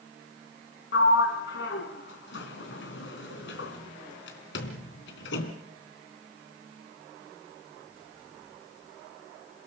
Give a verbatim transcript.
(no speech)